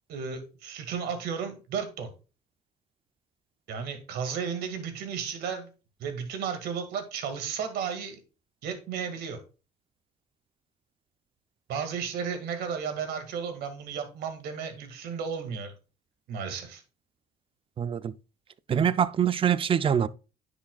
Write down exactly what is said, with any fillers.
e, sütunu atıyorum dört ton. Yani Kazlı Evi'ndeki bütün işçiler ve bütün arkeologlar çalışsa dahi yetmeyebiliyor. Bazı işleri ne kadar ya ben arkeologum ben bunu yapmam deme lüksünde olmuyor maalesef. Anladım. Benim hep aklımda şöyle bir şey canlandı.